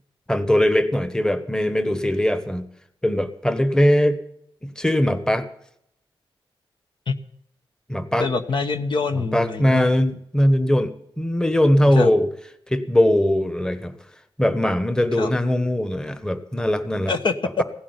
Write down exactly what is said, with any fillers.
พันธุ์ตัวเล็กๆหน่อยที่แบบไม่ไม่ดูซีเรียสนะเป็นแบบพันธุ์เล็กๆชื่อหมาปักอืมหมาปักจะแบบหน้าย่นย่นหมาปักหน้าอะไรเงี้ยหน้าย่นๆไม่ย่นเท่าครับพิทบูลอะไรครับแบบหมามันจะดูครับ หน้าโง่ๆหน่อยอะแบบน่ารักน่ารักหมาปัก